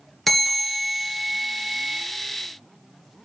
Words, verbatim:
(no speech)